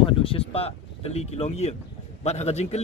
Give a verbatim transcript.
hadu shispa kali kilong ye bat hagajing